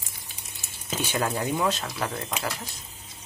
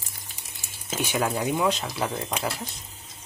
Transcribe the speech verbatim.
Y se la añadimos al plato de patatas.